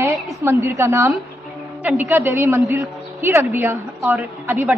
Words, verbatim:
इस मंदिर का नाम चंडिका देवी मंदिर ही रख दिया और अभी